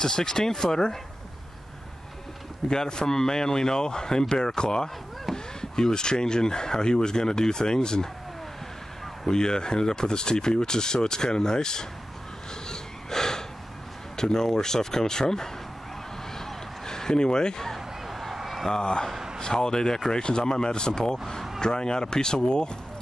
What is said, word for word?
It's a sixteen footer. We got it from a man we know named Bear Claw. He was changing how he was going to do things, and we uh, ended up with this T P, which is so it's kind of nice to know where stuff comes from. Anyway, uh, holiday decorations on my medicine pole, drying out a piece of wool.